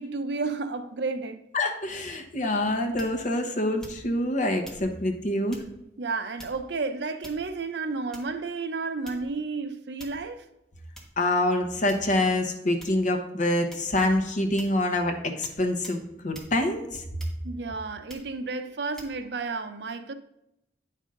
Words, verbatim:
to be upgraded. Yeah, those are so true. I accept with you. Yeah, and okay, like imagine a normal day in our money free life. Uh, such as waking up with sun hitting on our expensive good times. Yeah, eating breakfast made by uh, Michael.